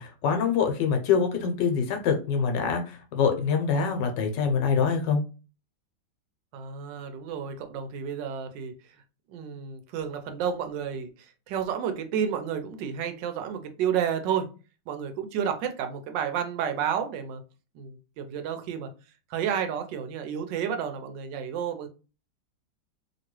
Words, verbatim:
Quá nóng vội khi mà chưa có cái thông tin gì xác thực nhưng mà đã vội ném đá hoặc là tẩy chay một ai đó hay không? À, đúng rồi, cộng đồng thì bây giờ thì, ừm, thường là phần đông mọi người theo dõi một cái tin, mọi người cũng chỉ hay theo dõi một cái tiêu đề thôi. Mọi người cũng chưa đọc hết cả một cái bài văn, bài báo để mà, ừm, kiểm duyệt đâu. Khi mà thấy ai đó, kiểu như là, yếu thế bắt đầu là mọi người nhảy vô